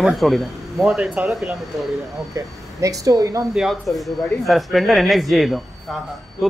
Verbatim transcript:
Kilometre ಓಡಿದೆ, ಮೂವತ್ತೈದು ಸಾವಿರ ಕಿಲೋಮೀಟರ್ ಓಡಿದೆ. ಓಕೆ, ನೆಕ್ಸ್ಟ್ ಇನ್ನೊಂದು ಯಾವ್ದು ಸರ್ ಇದು ಗಾಡಿ? Sir Splendor N X G ಇದು. ಹಾಂ ಹಾಂ